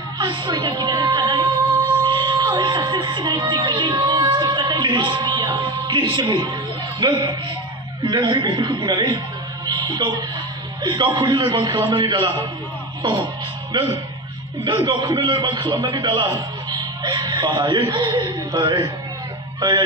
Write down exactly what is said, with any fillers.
初恋だけなら叶え反殺しないっていうか原稿を作っただけmaaf dia. Lisa mo, nang nang ko nga ni. Ikaw ikaw ko nila bang kalam ni dala. Oh, nang nang ko nila bang kalam ni dala. Ay, ay, ay.